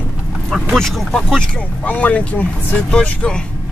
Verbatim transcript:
По кочкам, по кочкам, по маленьким цветочкам.